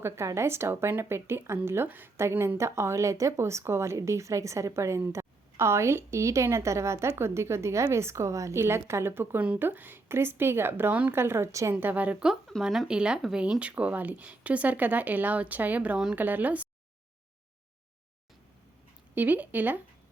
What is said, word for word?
ఒక కడాయి స్టవ్ పైన పెట్టి అందులో తగినంత ఆయిల్ అయితే పోసుకోవాలి. డీప్ ఫ్రైకి సరిపడేంత ఆయిల్ హీట్ అయిన తర్వాత కొద్ది కొద్దిగా వేసుకోవాలి. ఇలా కలుపుకుంటూ క్రిస్పీగా బ్రౌన్ కలర్ వచ్చేంత వరకు మనం ఇలా వేయించుకోవాలి. చూసారు కదా ఎలా వచ్చాయో బ్రౌన్ కలర్లో. ఇవి ఇలా